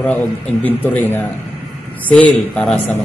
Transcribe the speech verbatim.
og inventory nga sale para sa